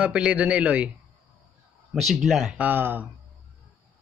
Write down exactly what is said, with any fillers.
Apelyido ni Eloy? Masigla. Ah.